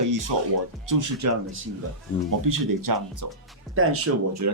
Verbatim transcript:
意说我就是这样的性格，嗯，我必须得这样走。但是我觉得